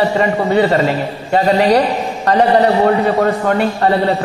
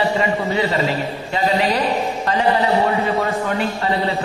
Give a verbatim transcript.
Current को major कर लेंगे। क्या कर लेंगे? अलग अलग वोल्टेज के कोरस्पॉन्डिंग अलग अलग